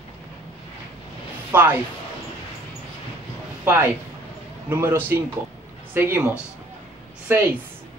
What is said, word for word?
five, five. Número cinco. Seguimos. seis,